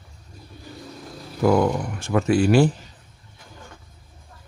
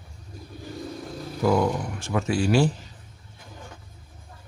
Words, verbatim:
Tuh, seperti ini.